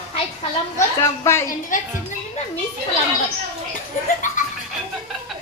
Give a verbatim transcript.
Hai kalau buat coba. Yang tidak cinta kita miss kalau buat.